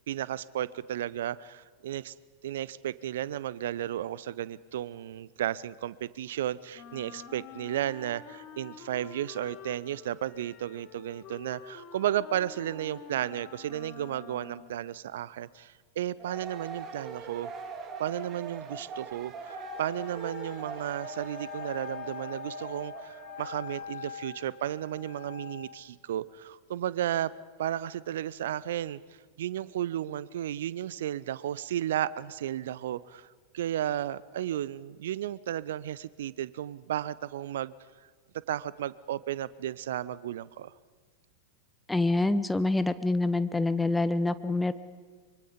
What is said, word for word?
pinaka-sport ko talaga. Inex ine-expect nila na maglalaro ako sa ganitong klaseng competition. Ini-expect nila na in five years or ten years dapat ganito, ganito, ganito na. Kumbaga parang sila na yung planner ko, sila na yung gumagawa ng plano sa akin. Eh, paano naman yung plano ko? Paano naman yung gusto ko? Paano naman yung mga sarili kong nararamdaman na gusto kong makamit in the future? Paano naman yung mga minimithi ko? Kumbaga, para kasi talaga sa akin, yun yung kulungan ko eh, yun yung selda ko, sila ang selda ko. Kaya ayun, yun yung talagang hesitated kung bakit akong mag tatakot mag-open up din sa magulang ko. Ayan, so mahirap din naman talaga lalo na kung mer